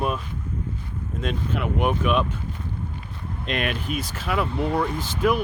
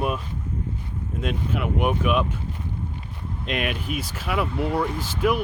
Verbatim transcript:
and then kind of woke up, and he's kind of more, he's still